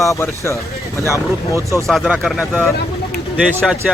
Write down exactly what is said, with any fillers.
वर्ष म्हणजे अमृत महोत्सव साजरा करण्याचा देशाच्या